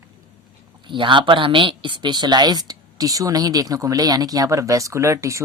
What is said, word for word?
यहाँ पर हमें स्पेशलाइज्ड टिश्यू नहीं देखने को मिले, यानी कि यहाँ पर वेस्कुलर टिश्यू